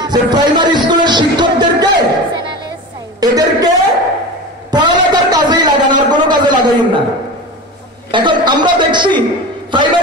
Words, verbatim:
Primary স্কুলের শিক্ষকদেরকে এদেরকে পড়ালেখার কাজেই লাগান, আর কোনো কাজে লাগাইন না। এখন আমরা দেখছি প্রাইমারি